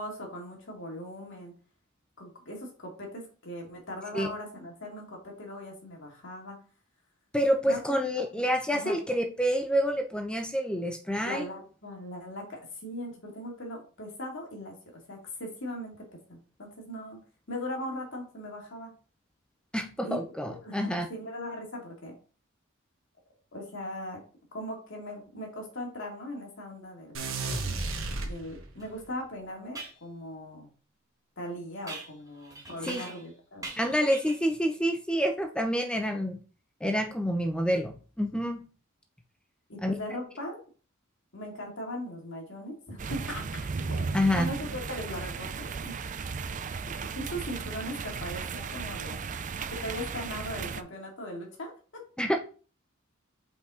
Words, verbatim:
con mucho volumen, con esos copetes que me tardaba Sí. horas en hacerme un copete y luego ya se me bajaba. Pero, pues, con le hacías el Ajá. crepé y luego le ponías el La spray. laca, la laca, sí, Angie, pero tengo el pelo pesado y lacio, o sea, excesivamente pesado. Entonces no, me duraba un rato, se me bajaba. Y Poco, ajá. sí me daba risa porque, o sea, como que me, me costó entrar, ¿no? En esa onda del, del, me gustaba peinarme como Thalía o como Paulina Sí, Rubio, ¿sabes? ándale, sí, sí, sí, sí, sí, esas también eran era como mi modelo. Ujú. Y A pues mí de también. ropa, me encantaban los mayones. Con Ajá. eso creo que les recortes. Y sus cinturones que parecían como de que te habías ganado el campeonato de lucha.